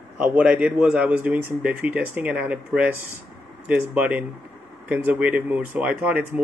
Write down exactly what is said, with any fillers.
Uh, what I did was I was doing some battery testing and I had to press this button, conservative mode. So I thought it's more